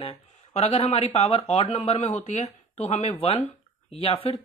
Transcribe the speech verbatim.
है। और अगर हमारी पावर ऑड नंबर में होती है तो हमें वन या फिर